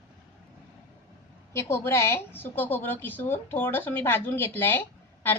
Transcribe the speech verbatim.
हे खोबरं आहे, सुकं खोबरं किसून थोडंसं मी भाजून घेतलंय.